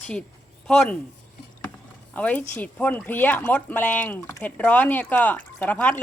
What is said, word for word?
ฉีดพ่นเอาไว้ฉีดพ่นเพลี้ยมดแมลงเผ็ดร้อนเนี่ยก็สารพัด